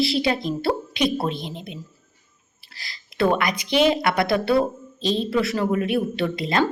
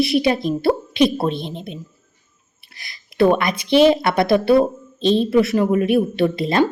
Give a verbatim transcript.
সেটা কিন্তু ঠিক করিয়ে নেবেন। তো আজকে আপাতত এই প্রশ্নগুলোরই উত্তর দিলাম।